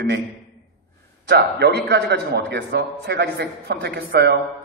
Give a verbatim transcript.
네. 자, 여기까지가 지금 어떻게 했어? 세 가지 선택했어요.